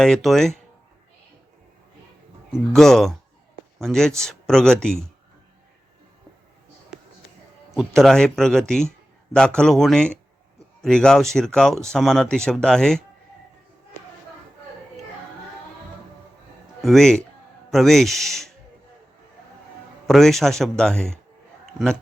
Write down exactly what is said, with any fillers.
येतोय ग म्हणजेच प्रगती. उत्तर आहे प्रगती. दाखल होणे रिगाव शिरकाव समानार्थी शब्द आहे. वे प्रवेश प्रवेश हा शब्द आहे. नक्की